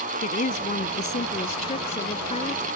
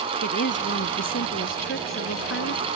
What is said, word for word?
It is one of the simplest tricks of the firm.